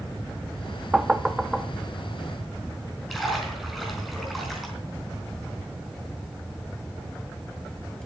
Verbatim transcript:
(no speech)